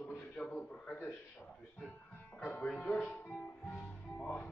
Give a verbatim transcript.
Чтобы у тебя был проходящий шаг. То есть ты как бы идешь.